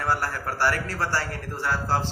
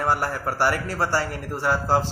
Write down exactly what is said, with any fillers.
वाला है, पर तारीख नहीं बताएंगे, नहीं तो उस रात को आप